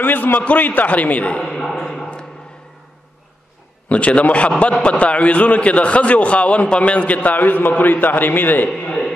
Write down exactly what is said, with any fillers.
تعویز مکروه تحریمی دی. نو چې د محبت په تعویزونو کې د ښځې او خاوند په منځ کې تعویز مکروه تحریمی دی